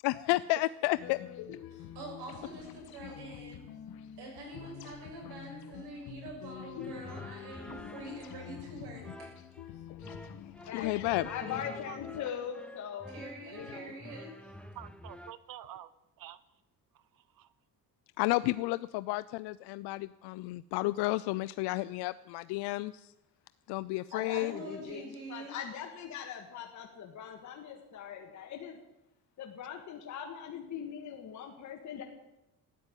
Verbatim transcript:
Oh, also just to throw in, if anyone's having events and they need a bottle girl, I am free and ready to work. Okay, babe. I bartend too, so. Period, period. I know people looking for bartenders and body um bottle girls, so make sure y'all hit me up in my D Ms. Don't be afraid. I definitely gotta pop out to the Bronx. I'm just sorry, guys. It just the Bronx and Trout now just be meeting one person that